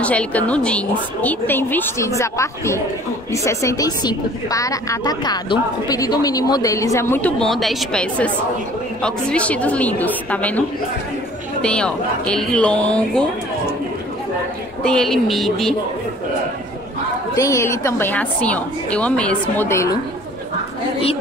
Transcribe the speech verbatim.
Angélica no jeans e tem vestidos a partir de sessenta e cinco para atacado. O pedido mínimo deles é muito bom, dez peças. Ó que vestidos lindos, tá vendo? Tem, ó, ele longo, tem ele midi, tem ele também assim, ó. Eu amei esse modelo. E